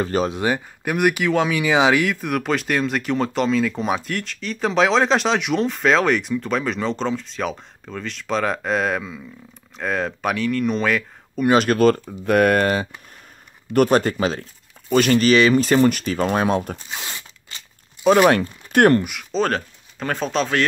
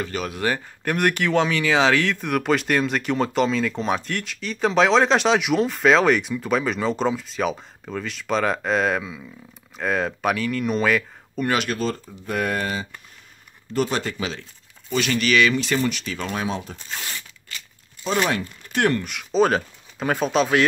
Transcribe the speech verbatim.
maravilhosas, né? Temos aqui o Aminearith, depois temos aqui uma Ctomine com Matich e também, olha cá está, João Félix, muito bem, mas não é o cromo especial. Pelo visto para uh, uh, Panini não é o melhor jogador da, do Atlético de Madrid. Hoje em dia isso é muito estível, não é, malta? Ora bem, temos, olha, também faltava